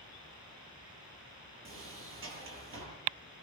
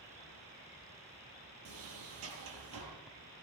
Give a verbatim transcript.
(no speech)